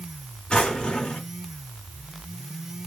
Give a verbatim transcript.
(no speech)